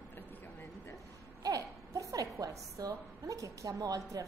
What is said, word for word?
praticamente. E per fare questo non è che chiamo altri